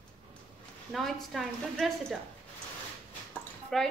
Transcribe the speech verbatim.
Now it's time to dress it up.